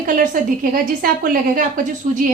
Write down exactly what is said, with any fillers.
colour सा दिखेगा, जिससे आपको लगेगा आपका जो सूजी है